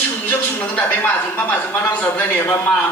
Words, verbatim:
chúng chúng chúng nó đã bị mà chúng ba mà chúng ba năm giờ đây để mà